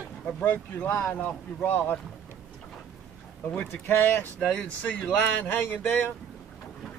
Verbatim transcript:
I broke your line off your rod. But with the cast, I didn't see your line hanging down.